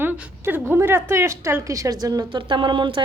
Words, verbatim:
তোর ঘুমের এত স্টাইল কিসের জন্য? তোর তো আমার মন চায়